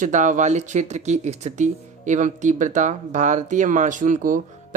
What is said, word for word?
उच्च दाब वाले क्षेत्र की स्थिति एवं तीव्रता भारतीय मानसून को